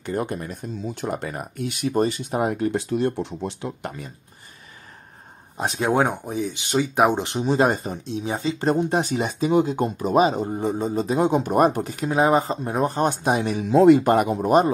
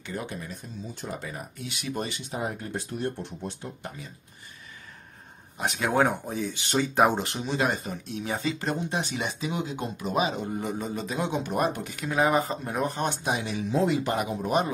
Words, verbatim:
creo que merecen mucho la pena. Y si podéis instalar el Clip Studio, por supuesto, también. Así que bueno, oye, soy Tauro, soy muy cabezón, y me hacéis preguntas y las tengo que comprobar, o lo, lo, lo tengo que comprobar, porque es que me lo he bajado, me lo he bajado hasta en el móvil para comprobarlo.